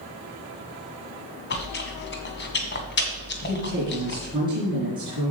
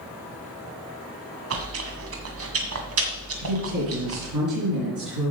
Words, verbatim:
It takes twenty minutes to